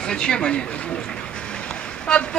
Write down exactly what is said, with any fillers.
Зачем они это делают?